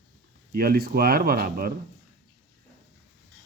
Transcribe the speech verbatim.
यल square बराबर